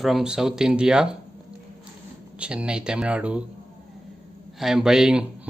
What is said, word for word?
From South India, Chennai, Tamil Nadu. I am buying